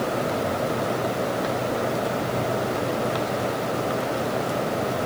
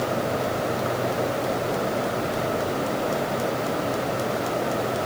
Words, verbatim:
(no speech)